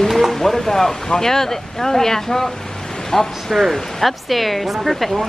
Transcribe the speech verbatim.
What about coffee Yo, the, oh yeah. Upstairs. Upstairs, perfect.